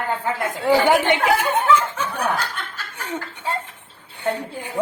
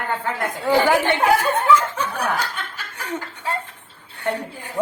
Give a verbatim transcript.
Salah.